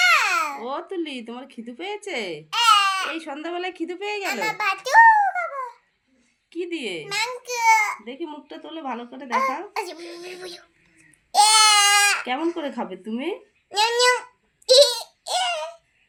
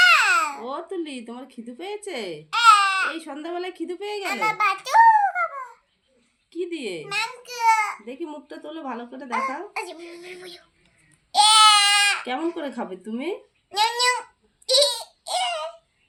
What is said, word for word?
ও তুলি, তোমার খিদে পেয়েছে? এই সন্ধ্যাবেলায় খিদে পেয়ে গেল? কি দিয়ে? দেখি মুখটা তোলে ভালো করে দেখাও। কেমন করে খাবে তুমি?